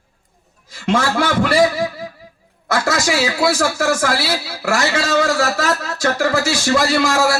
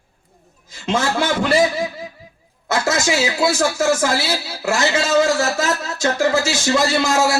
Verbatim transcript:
महात्मा फुले अठराशे एकोणसत्तर साली रायगडावर जातात. छत्रपती शिवाजी महाराजांच्या